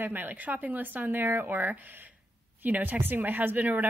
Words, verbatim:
I have my like shopping list on there, or, you know, texting my husband or whatever.